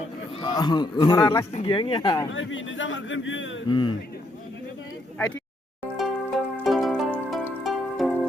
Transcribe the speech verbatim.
Meralas tingginya. Hmm.